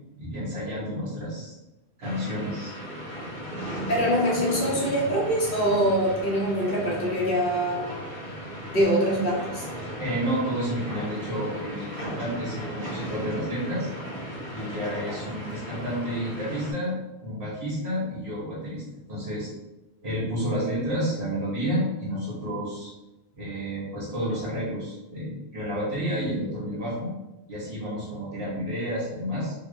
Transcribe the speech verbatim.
ensayando nuestras canciones. ¿Pero las canciones son suyas propias o tienen algún repertorio ya de otras bandas? Eh, no, todo eso lo han hecho mi cantante, es el compositor de las letras, y ya es un es cantante y guitarrista, un bajista y yo baterista. Entonces, él puso las letras, la melodía, y nosotros, eh, pues todos los arreglos, eh, yo en la batería y el otro en el bajo, y así vamos como tirando ideas y demás.